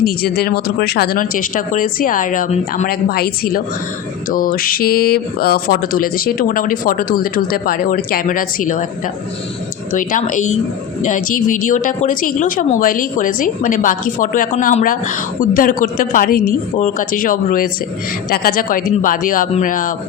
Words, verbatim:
নিজেদের মতন করে সাজানোর চেষ্টা করেছি। আর আমার এক ভাই ছিল, তো সে ফটো তুলেছে, সে একটু মোটামুটি ফটো তুলতে তুলতে পারে, ওর ক্যামেরা ছিল একটা। তো এটা এই যে ভিডিওটা করেছি এগুলো সব মোবাইলেই করেছি, মানে বাকি ফটো এখনও আমরা উদ্ধার করতে পারিনি, ওর কাছে সব রয়েছে। দেখা যাক কয়েকদিন বাদে আমরা